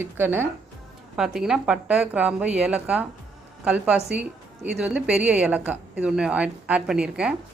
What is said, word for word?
Chicken பார்த்திங்கன்னா பட்டை, கிராம்பு, ஏலக்காய், கல்பாசி, இது வந்து பெரிய ஏலக்காய் இது ஒன்று ஆட் பண்ணியிருக்கேன்.